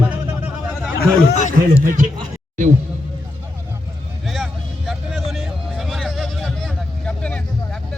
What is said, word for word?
खेळलो